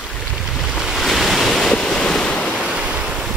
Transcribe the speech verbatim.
(no speech)